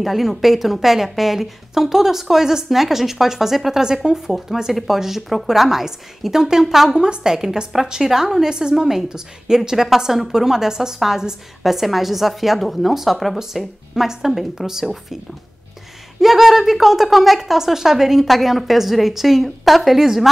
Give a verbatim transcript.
ali no peito, no pele a pele. São todas coisas, né, que a gente pode fazer para trazer conforto, mas ele pode te procurar mais. Então tentar algumas técnicas para tirá-lo nesses momentos e ele estiver passando por uma dessas fases, vai ser mais desafiador, não só para você, mas também para o seu filho. E agora me conta como é que tá o seu chaveirinho, tá ganhando peso direitinho? Tá feliz demais?